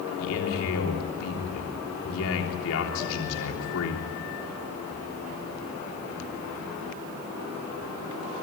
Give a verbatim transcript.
He inhaled deeply, yanked the oxygen tank free.